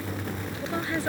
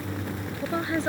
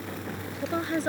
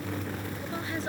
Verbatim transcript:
What has